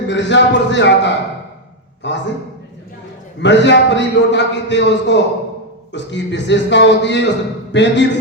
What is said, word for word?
मिर्जापुर से आता है। कहां से? मिर्जापुरी लोटा की थे उसको, उसकी विशेषता होती है उस पेंदी